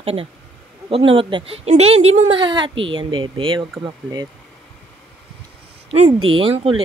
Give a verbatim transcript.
Ka na. Wag na, wag na. Hindi, hindi mo mahahati yan, bebe. Wag ka makulit. Hindi, ang kulit.